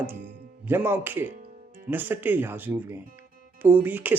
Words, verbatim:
သည်မျက်မှောက်ခေတ်နှစ်ဆယ့်တစ်ရာစုတွင်ပိုပြီးခေတ်